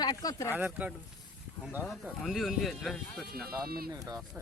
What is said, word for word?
Aadhaar card ఉంది ఉంది address తీసుకొచ్చిన